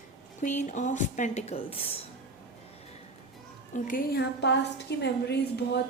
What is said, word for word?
Queen of pentacles. Okay okay, यहाँ past की memories बहुत